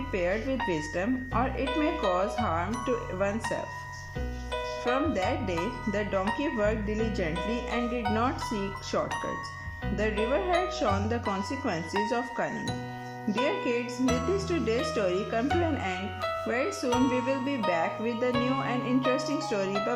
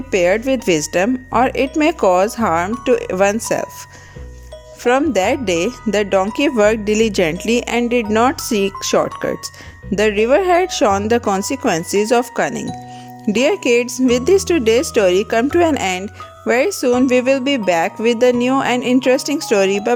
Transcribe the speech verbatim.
paired with wisdom, or it may cause harm to oneself. From that day, the donkey worked diligently and did not seek shortcuts. The river had shown the consequences of cunning. Dear kids, with this today's story come to an end. Very soon we will be back with a new and interesting story. Bye.